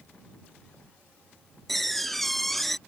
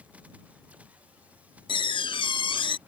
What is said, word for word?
(no speech)